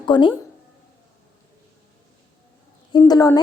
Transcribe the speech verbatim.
కొని ఇందులోనే